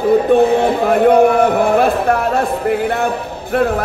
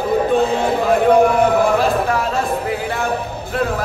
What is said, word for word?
ऋतु